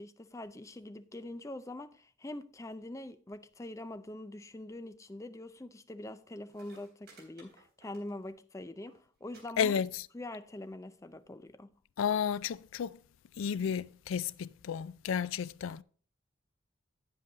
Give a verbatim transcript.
İşte sadece işe gidip gelince o zaman hem kendine vakit ayıramadığını düşündüğün için de diyorsun ki işte biraz telefonda takılayım, kendime vakit ayırayım. O yüzden bu Evet. uykuyu ertelemene sebep oluyor. Aa, çok çok iyi bir tespit bu gerçekten.